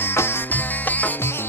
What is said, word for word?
(no speech)